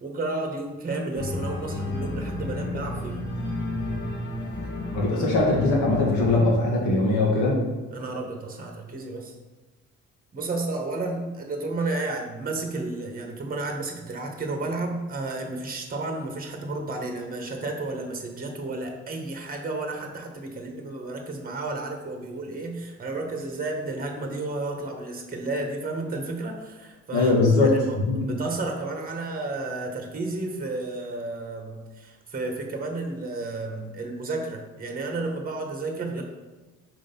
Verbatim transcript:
ممكن اقعد يوم كامل اصلا من اول ما اصحى من النوم لحد ما انام بلعب فيه. ما بتأثرش على تركيزك عامة في شغلك أو في حياتك اليومية وكده؟ انا رب اتأثر على تركيزي بس. بص اصل اولا ان طول ما انا قاعد ماسك ال... يعني طول ما انا قاعد ماسك الدراعات كده وبلعب، آه مفيش طبعا مفيش حد برد عليه، لا شتات ولا مسجات ولا اي حاجه، ولا حد حتى بيكلمني ببقى بركز معاه ولا عارف هو بيقول ايه، انا بركز ازاي ابدا الهجمه دي واطلع بالاسكلايه دي، فاهم انت الفكره؟ ف أيوه يعني بالظبط. بتاثر كمان على تركيزي في في في كمان ال- المذاكره. يعني انا لما بقعد اذاكر